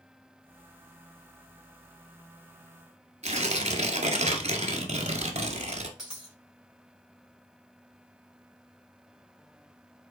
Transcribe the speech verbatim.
(no speech)